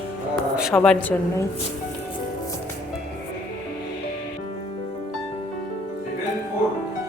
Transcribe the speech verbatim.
সবার জন্যই।